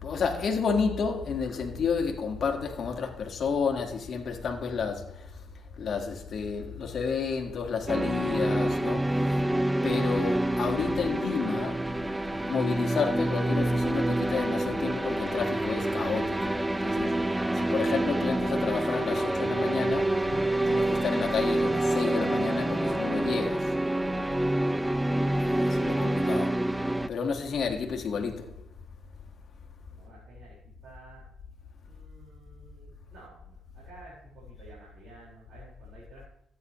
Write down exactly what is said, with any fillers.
o sea, es bonito en el sentido de que compartes con otras personas y siempre están pues las, las este, los eventos, las salidas, ¿no? Pero ahorita en Lima, movilizarte en cualquier oficina te quita demasiado tiempo porque el tráfico es caótico. Si por ejemplo tú entras a trabajar a las ocho de la mañana, tienes que estar en la calle a las seis de la mañana porque si no llegas. Es muy complicado. Pero no sé si en Arequipa es igualito. Acá en Arequipa, mmm, no, acá es un poquito ya más liviano. A veces cuando hay tráfico,